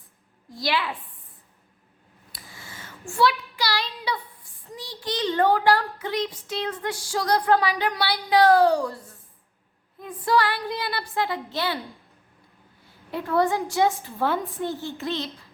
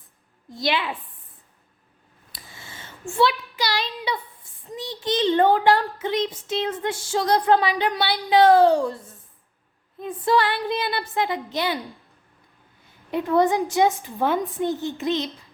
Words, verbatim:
Yes. What kind of sneaky, low-down creep steals the sugar from under my nose? He's so angry and upset again. It wasn't just one sneaky creep.